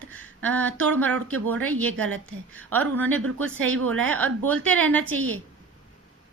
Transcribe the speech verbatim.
तोड़ मरोड़ के बोल रहे हैं, ये गलत है। और उन्होंने बिल्कुल सही बोला है और बोलते रहना चाहिए।